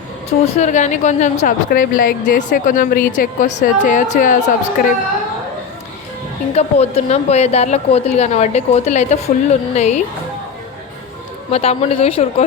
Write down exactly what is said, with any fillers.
చూస్తారు కానీ కొంచెం సబ్స్క్రైబ్ లైక్ చేస్తే కొంచెం రీచ్ ఎక్కువ వస్తుంది, చేయొచ్చు కదా సబ్స్క్రైబ్. ఇంకా పోతున్నాం, పోయే దారిలో కోతులు కనబడ్డాయి. కోతులు అయితే ఫుల్ ఉన్నాయి. మా తమ్ముడిని చూసి ఉరుకో